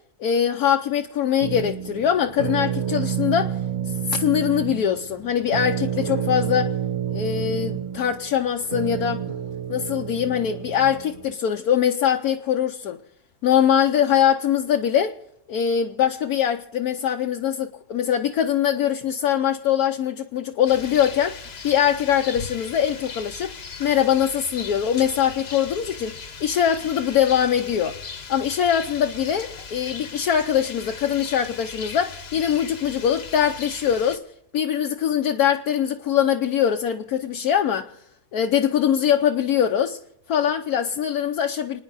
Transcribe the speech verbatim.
e, hakimiyet kurmayı gerektiriyor ama kadın erkek çalıştığında sınırını biliyorsun. Hani bir erkekle çok fazla e, tartışamazsın ya da nasıl diyeyim, hani bir erkektir sonuçta, o mesafeyi korursun. Normalde hayatımızda bile e, başka bir erkekle mesafemiz nasıl, mesela bir kadınla görüşünü sarmaş dolaş mucuk mucuk olabiliyorken bir erkek arkadaşımızla el tokalaşıp merhaba nasılsın diyor. O mesafeyi koruduğumuz için iş hayatında da bu devam ediyor. Ama iş hayatında bile e, bir iş arkadaşımızla, kadın iş arkadaşımızla yine mucuk mucuk olup dertleşiyoruz. Birbirimizi kızınca dertlerimizi kullanabiliyoruz. Hani bu kötü bir şey ama e, dedikodumuzu yapabiliyoruz falan filan, sınırlarımızı aşabiliyoruz.